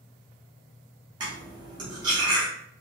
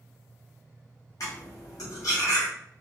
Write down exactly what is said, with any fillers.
(no speech)